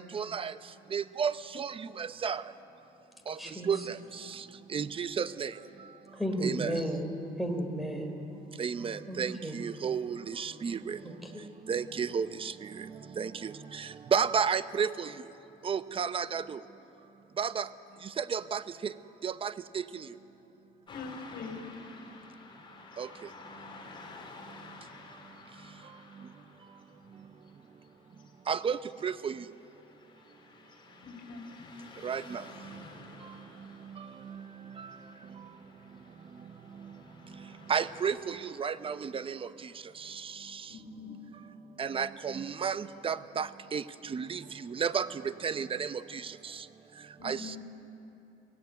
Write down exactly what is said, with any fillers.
Tonight, may God show you a sign of His goodness in Jesus' name. Amen. Amen. Amen. Thank you, Holy Spirit. Thank you, Holy Spirit. Thank you. Baba, I pray for you. Oh, Kalagado. Baba, you said your back is your back is aching you. Okay. I'm going to pray for you right now. I pray for you right now in the name of Jesus. And I command that backache to leave you, never to return in the name of Jesus. I